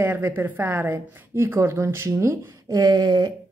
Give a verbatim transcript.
serve per fare i cordoncini e